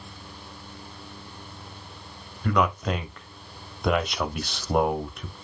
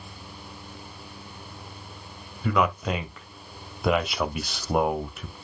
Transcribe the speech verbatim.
Do not think that I shall be slow to